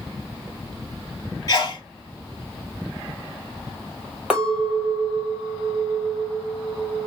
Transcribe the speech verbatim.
(no speech)